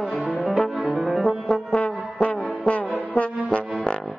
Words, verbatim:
(no speech)